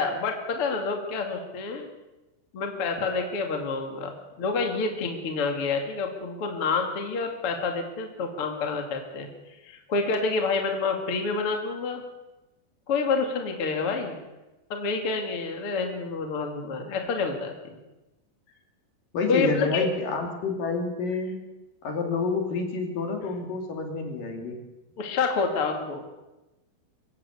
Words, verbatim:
But पता है ना लोग क्या सोचते हैं, मैं पैसा देके बनवाऊंगा। लोग का ये थिंकिंग आ गया है, ठीक है, उनको नाम चाहिए और पैसा देते हैं तो काम कराना चाहते हैं। कोई कहते हैं कि भाई मैं तुम्हारा फ्री में बना दूंगा, कोई भरोसा नहीं करेगा भाई, सब यही कहेंगे अरे बनवा दूंगा, ऐसा चलता है। वही चीज है ना भाई कि आज के टाइम पे अगर लोगों को फ्री चीज दो ना तो उनको समझ में नहीं आएगी। शक होता है उनको।